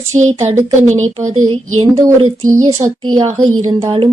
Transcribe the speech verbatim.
வளர்ச்சியை தடுக்க நினைப்பது எந்த ஒரு தீய சக்தியாக இருந்தாலும்